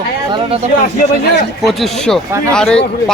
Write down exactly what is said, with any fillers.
পঁচিশশো আর